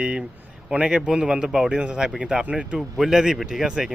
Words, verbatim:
অনেকে বন্ধু বান্ধব বা অডিয়েন্স থাকবে, কিন্তু আপনি একটু বলে দিবে, ঠিক আছে?